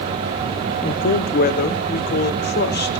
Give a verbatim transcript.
In cold weather, we call frost.